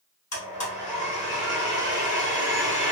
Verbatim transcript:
(no speech)